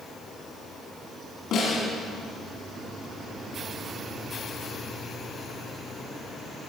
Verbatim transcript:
(no speech)